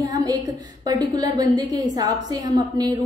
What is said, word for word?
हम एक पर्टिकुलर बंदे के हिसाब से हम अपने